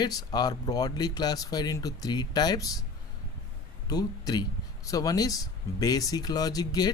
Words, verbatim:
States are broadly classified into three types, two, three. So one is basic logic gates.